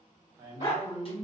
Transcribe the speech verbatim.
primarily